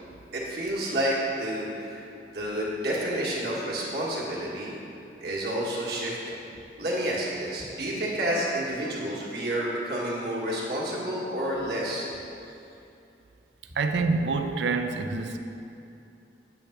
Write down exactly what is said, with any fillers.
It feels like the, the definition of responsibility is also shifting. Let me ask you this. Do you think as individuals we are becoming more responsible or less? I think both trends exist